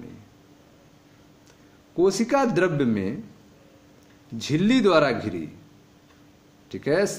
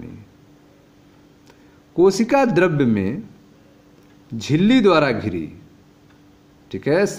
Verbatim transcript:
कोशिका द्रव्य में झिल्ली द्वारा घिरी, ठीक है,